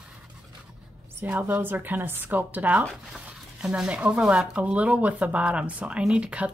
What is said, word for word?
See how those are kind of sculpted out? And then they overlap a little with the bottom, so I need to cut